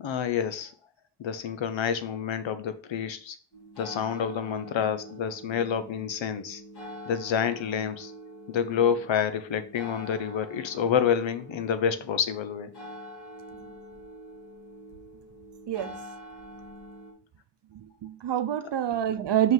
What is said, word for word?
Ah, yes, the synchronized movement of the priests, the sound of the mantras, the smell of incense, the giant lamps, the glow of fire reflecting on the river. It's overwhelming in the best possible way. Yes. How about uh, uh, did